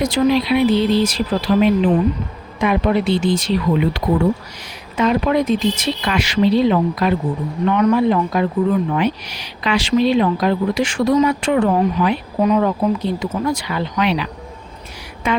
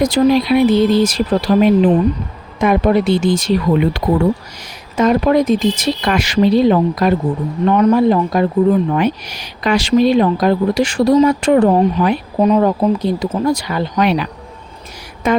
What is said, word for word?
এর জন্য এখানে দিয়ে দিয়েছি প্রথমে নুন, তারপরে দিয়ে দিয়েছি হলুদ গুঁড়ো, তারপরে দিয়ে দিচ্ছি কাশ্মীরি লঙ্কার গুঁড়ো। নর্মাল লঙ্কার গুঁড়ো নয়, কাশ্মীরি লঙ্কার গুঁড়োতে শুধুমাত্র রং হয়, কোনো রকম কিন্তু কোনো ঝাল হয় না। তার